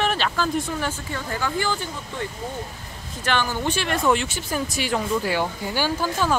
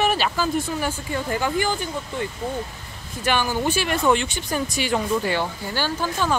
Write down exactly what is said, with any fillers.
는 약간 들쑥날쑥해요. 대가 휘어진 것도 있고 기장은 오십에서 육십 센티미터 정도 돼요. 걔는 탄탄하고